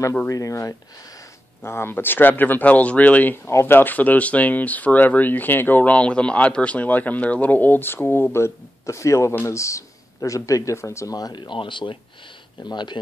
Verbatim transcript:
remember reading right. Um, but strap different pedals, really, I'll vouch for those things forever. You can't go wrong with them. I personally like them. They're a little old school, but the feel of them is, there's a big difference in my, honestly, in my opinion.